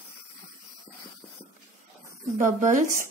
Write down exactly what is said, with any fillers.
bubbles